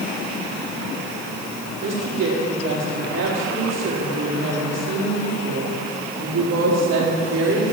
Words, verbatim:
This gift possessed an absolute certainty of having seen the people who both said, "Here is